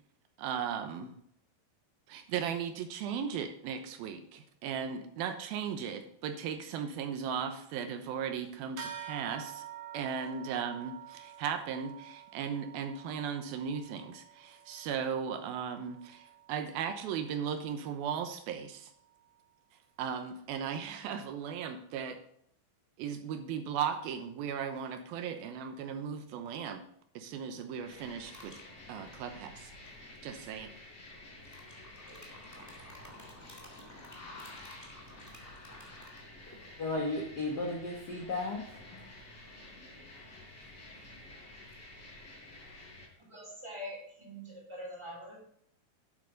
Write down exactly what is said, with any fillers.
um, that I need to change it next week. And not change it, but take some things off that have already come to pass and um, happened, and, and plan on some new things. So um, I've actually been looking for wall space. Um, and I have a lamp that is would be blocking where I want to put it, and I'm going to move the lamp as soon as we are finished with uh, Clubhouse. Just saying. Are you able to give feedback? I will say Kim did it better than I would have.